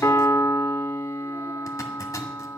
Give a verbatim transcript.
(no speech)